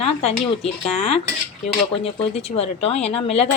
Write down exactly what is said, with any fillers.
நான் தண்ணி ஊற்றிருக்கேன். இவங்க கொஞ்சம் கொதிச்சு வரட்டும். ஏன்னா மிளகாய்